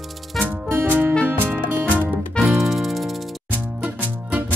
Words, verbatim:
(no speech)